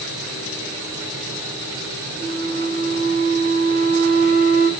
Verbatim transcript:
(no speech)